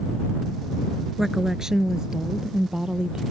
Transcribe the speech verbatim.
Recollection was dulled and bodily pain.